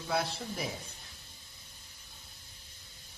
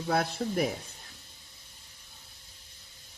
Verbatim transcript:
Baixo dessa.